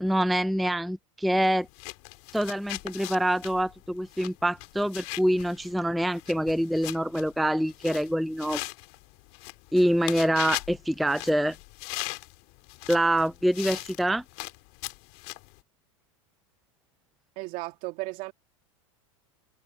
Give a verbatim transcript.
non è neanche totalmente preparato a tutto questo impatto, per cui non ci sono neanche magari delle norme locali che regolino in maniera efficace la biodiversità. Esatto, per esempio